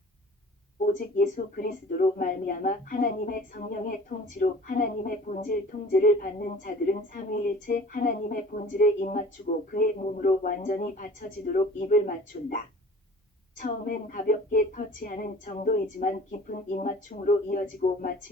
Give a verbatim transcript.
오직 예수 그리스도로 말미암아 하나님의 성령의 통치로 하나님의 본질 통제를 받는 자들은 삼위일체 하나님의 본질에 입맞추고 그의 몸으로 완전히 받쳐지도록 입을 맞춘다. 처음엔 가볍게 터치하는 정도이지만 깊은 입맞춤으로 이어지고 마치